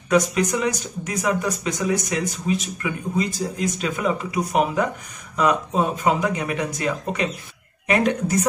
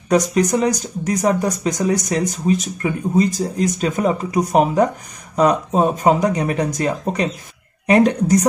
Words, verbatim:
The specialized, these are the specialized cells which which is developed to form the uh, uh, from the gametangia. Okay, and these are